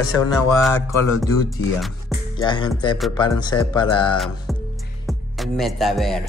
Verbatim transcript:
Hacer una guada Call of Duty. Ya, ya gente, prepárense para el metaverso.